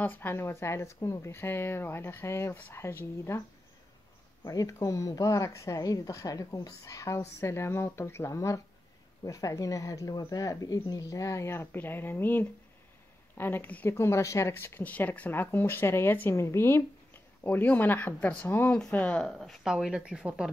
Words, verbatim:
الله سبحانه وتعالى تكونوا بخير وعلى خير وفي صحة جيدة، وعيدكم مبارك سعيد، يدخل عليكم بالصحة والسلامة وطولة العمر، ويرفع علينا هذا الوباء بإذن الله يا رب العالمين. انا قلت لكم راه شاركت كنت شاركت معكم مشترياتي من بيم، واليوم انا حضرتهم في في طاوله الفطور